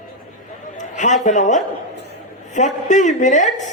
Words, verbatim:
half an hour, forty minutes